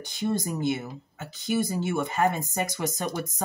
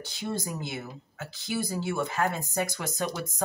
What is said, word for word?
accusing you, accusing you of having sex with, with